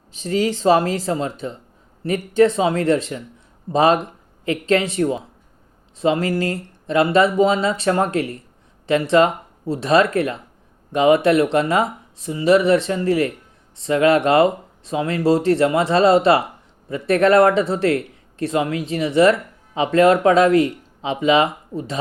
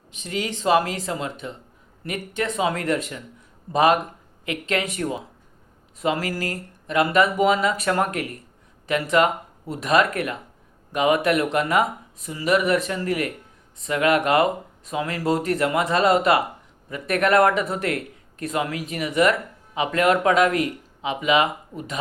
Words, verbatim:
श्री स्वामी समर्थ नित्य स्वामी दर्शन भाग एक्क्याऐंशीवा. स्वामींनी रामदासबुवांना क्षमा केली, त्यांचा उद्धार केला, गावातल्या लोकांना सुंदर दर्शन दिले. सगळा गाव स्वामींभोवती जमा झाला होता. प्रत्येकाला वाटत होते की स्वामींची नजर आपल्यावर पडावी, आपला उद्धार